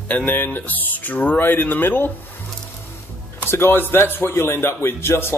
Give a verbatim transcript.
and then straight in the middle. So guys, that's what you'll end up with, just like